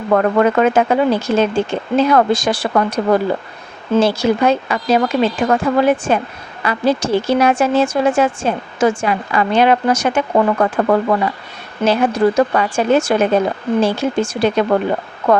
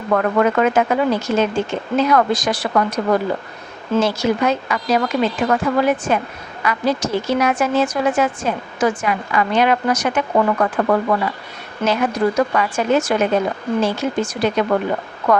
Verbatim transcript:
বড় বড় করে তাকালো নিখিলের দিকে। নেহা অবিশ্বাস্য কণ্ঠে বলল, নিখিল ভাই, আপনি আমাকে মিথ্যে কথা বলেছেন? আপনি ঠিকই না জানিয়ে চলে যাচ্ছেন? তো যান, আমি আর আপনার সাথে কোনো কথা বলবো না। নেহা দ্রুত পা চালিয়ে চলে গেল। নিখিল পিছু ডেকে বলল,